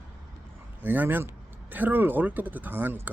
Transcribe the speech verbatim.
왜냐면 테러를 어릴 때부터 당하니까